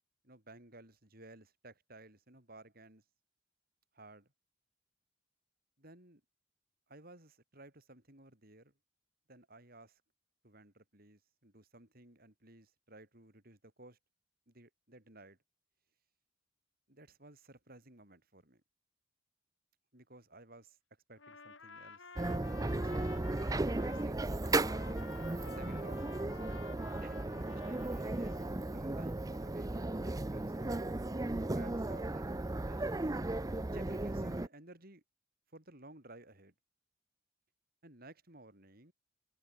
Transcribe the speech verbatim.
You know, bangles, jewels, textiles, you know, bargains, hard. Then I was try to something over there. Then I asked to vendor, please do something and please try to reduce the cost. They, they denied. That was surprising moment for me because I was expecting something else. They will not take this type of things. You know, like maybe because my friends and my family gave me energy for the long drive ahead. And next morning,